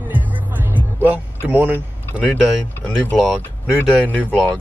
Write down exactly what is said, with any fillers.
Well, good morning, a new day, a new vlog, new day, new vlog.